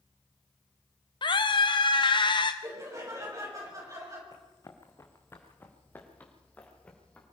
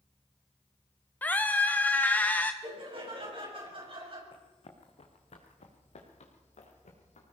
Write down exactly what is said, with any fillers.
(no speech)